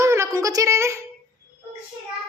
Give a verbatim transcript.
నాకు ఇంకో చీర ఇది